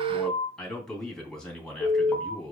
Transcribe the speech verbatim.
Well, I don't believe it was anyone after the mule.